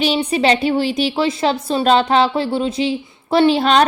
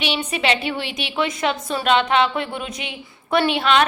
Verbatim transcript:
प्रेम से बैठी हुई थी। कोई शब्द सुन रहा था, कोई गुरुजी को निहार